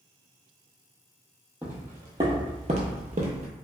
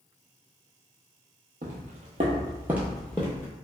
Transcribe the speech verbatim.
(no speech)